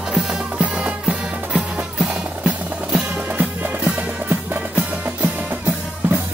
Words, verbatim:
(no speech)